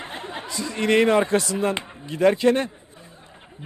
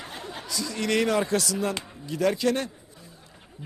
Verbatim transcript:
Siz ineğin arkasından giderken